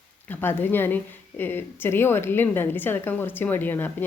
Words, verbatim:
അപ്പോൾ അത് ഞാൻ ചെറിയ ഉരലുണ്ട്, അതിൽ ചതക്കാൻ കുറച്ച് മടിയാണ്. അപ്പോൾ